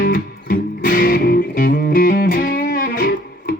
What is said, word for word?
(no speech)